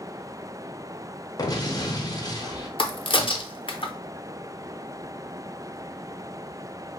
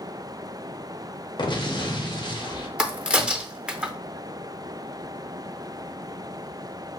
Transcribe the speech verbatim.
(no speech)